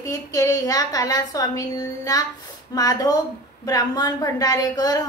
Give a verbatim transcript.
केले। ह्या कालात स्वामींना माधव ब्राह्मण भंडारेकर